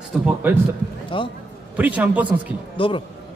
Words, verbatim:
Sto po... Sto... A? Pričam bosanski. Dobro.